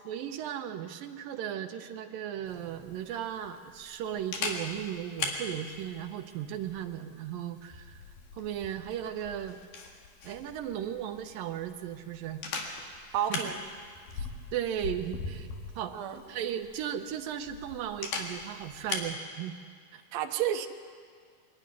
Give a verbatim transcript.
我印象很深刻的就是那个哪吒说了一句"我命由我不由天"，然后挺震撼的。然后后面还有那个，哎，那个龙王的小儿子是不是？老虎。对，好，嗯，还有就就算是动漫，我也感觉他好帅的。他确实